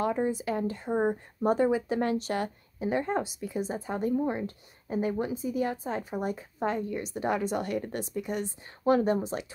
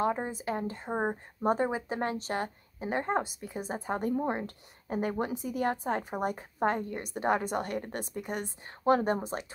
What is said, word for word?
daughters and her mother with dementia in their house because that's how they mourned, and they wouldn't see the outside for like five years. The daughters all hated this because one of them was like